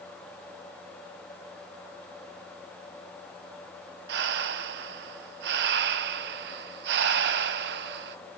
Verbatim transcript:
(no speech)